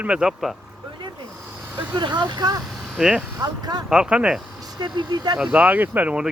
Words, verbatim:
Bilmez abla. Öyle mi? Öbür halka? E? Halka. Halka ne? İşte bir vida. Daha gitmedim onu.